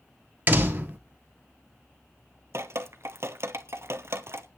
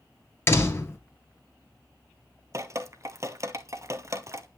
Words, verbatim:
(no speech)